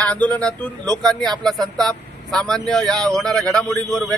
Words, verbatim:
आंदोलनातून लोकांनी आपला संताप सामान्य या होणाऱ्या घडामोडींवर